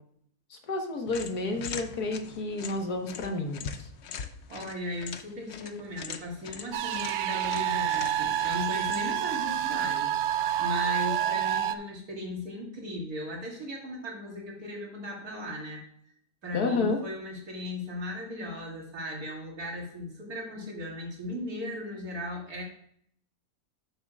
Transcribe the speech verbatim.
Os próximos dois meses eu creio que nós vamos para Minas. Olha, eu super te recomendo. Eu passei uma semana em Belo Horizonte. Eu não conheço nem metade da cidade. Mas pra mim foi uma experiência incrível. Eu até cheguei a comentar com você que eu queria me mudar pra lá, né? Pra mim Aham. foi uma experiência maravilhosa, sabe? É um lugar assim super aconchegante. Mineiro, no geral, é